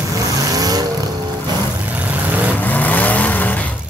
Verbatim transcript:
(no speech)